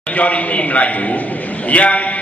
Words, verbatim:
cho đi tìm lại chủ. Yang